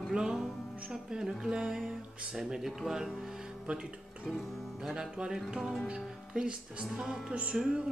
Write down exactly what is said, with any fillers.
Blanche à peine claire, sème d'étoiles, petite trou dans la toile étanche, triste strate sur